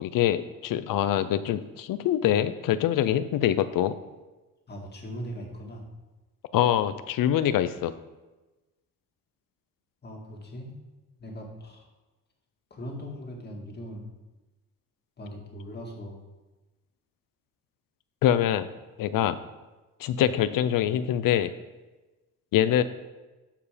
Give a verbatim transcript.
이게 주, 아, 이거 좀 힌트인데, 결정적인 힌트인데, 이것도. 아, 뭐 줄무늬가 있구나. 어, 줄무늬가 있어. 아, 뭐지? 내가 그런 동물에 대한 이름을 많이 몰라서. 그러면 내가 진짜 결정적인 힌트인데, 얘는